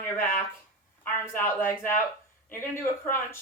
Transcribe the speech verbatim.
your back, arms out, legs out. You're going to do a crunch